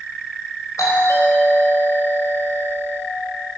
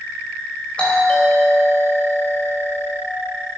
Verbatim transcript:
(no speech)